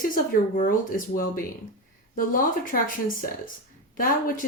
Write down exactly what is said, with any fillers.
The basis of your world is well-being. The law of attraction says, that which